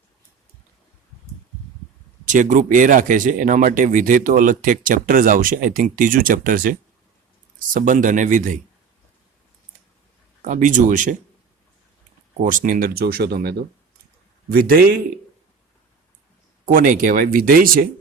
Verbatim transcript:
જે ગ્રુપ એ રાખે છે એના માટે વિધેય તો અલગથી એક ચેપ્ટર જ આવશે. આઈ થિંક ત્રીજું ચેપ્ટર છે સંબંધ અને વિધેય. આ બીજું હશે કોર્સની અંદર જોશો તમે તો. વિધેય કોને કહેવાય? વિધેય છે